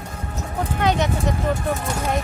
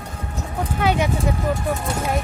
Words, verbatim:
কোথায় যাচ্ছে? টোটো বোঝাই